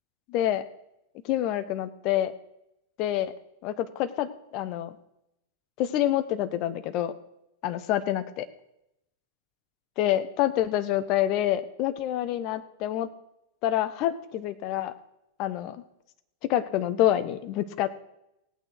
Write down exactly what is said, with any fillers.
で、気分悪くなって、で、ま、ここうやってたあの、手すり持って立ってたんだけど、あの、座ってなくて。で、立ってた状態で、うわ、気分悪いなって思ったら、はって気づいたら、あの、近くのドアにぶつか